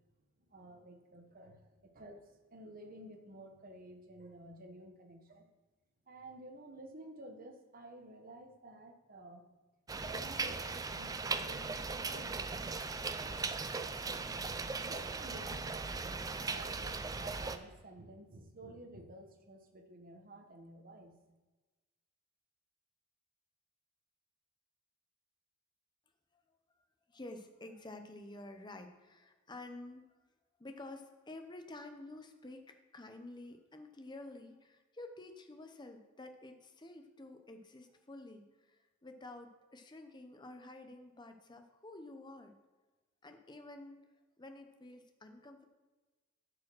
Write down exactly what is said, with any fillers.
Uh, like uh, cou- it helps in living with more courage and uh, genuine connection. And you know, listening to this, I realized that uh, this sentence slowly rebuilds trust between your heart and your voice. Yes, exactly, you're right. And because every time you speak kindly and clearly, you teach yourself that it's safe to exist fully without shrinking or hiding parts of who you are. And even when it feels uncomfortable,